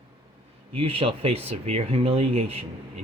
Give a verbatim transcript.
You shall face severe humiliation